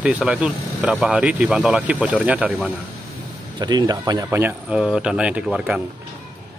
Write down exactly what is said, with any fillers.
Setelah itu berapa hari dipantau lagi bocornya dari mana. Jadi tidak banyak-banyak e, dana yang dikeluarkan.